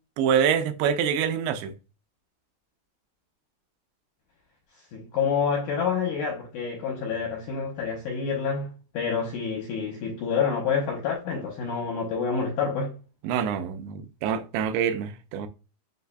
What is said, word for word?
¿Puedes después de que llegue al gimnasio? Sí, ¿cómo a qué hora vas a llegar? Porque, cónchale, de verdad sí me gustaría seguirla, pero si, si, si tú de verdad no puedes faltar, entonces no, no te voy a molestar, pues. No, no, no, no, tengo, tengo que irme. Tengo